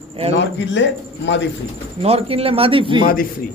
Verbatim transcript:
নর কিনলে মাদি ফ্রি। নর কিনলে মাদি ফ্রি। মাদি ফ্রি।